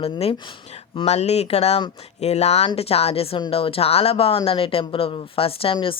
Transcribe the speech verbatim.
ఉంది. మళ్ళీ ఇక్కడ ఎలాంటి ఛార్జెస్ ఉండవు. చాలా బాగుందండి టెంపుల్. ఫస్ట్ టైం చూస్తే